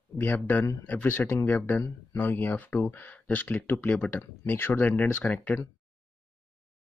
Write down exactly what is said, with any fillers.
we have done every setting we have done. Now you have to just click to play button. Make sure the indent is connected.